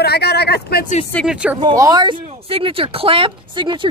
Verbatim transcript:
I got I got Spencer's signature bars, signature clamp, signature